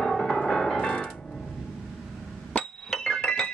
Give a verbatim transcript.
(no speech)